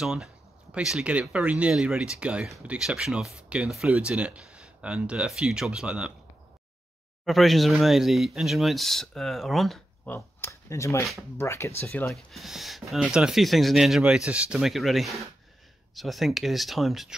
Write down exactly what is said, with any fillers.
on, basically get it very nearly ready to go, with the exception of getting the fluids in it and uh, a few jobs like that. Preparations have been made. The engine mounts uh, are on, well, engine mount brackets if you like, and I've done a few things in the engine bay to, to make it ready, so I think it is time to